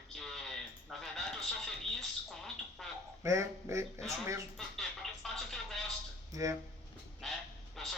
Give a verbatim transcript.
Porque, na verdade, eu sou feliz com muito pouco. É, é, é isso mesmo. Por quê? Porque eu faço o que eu gosto. É. Né? Eu sou